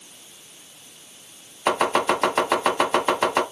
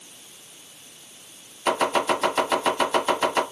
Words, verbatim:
(no speech)